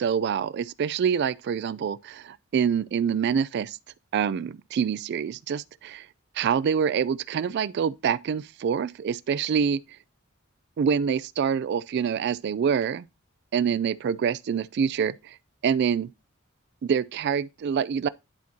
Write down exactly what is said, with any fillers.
so well, especially like, for example, in in the Manifest um T V series, just how they were able to kind of like go back and forth, especially when they started off, you know, as they were, and then they progressed in the future, and then their character, like you like